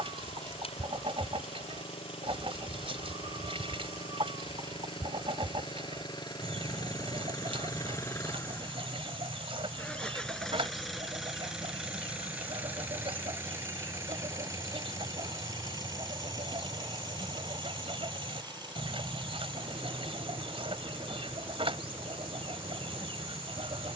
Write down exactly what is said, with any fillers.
(no speech)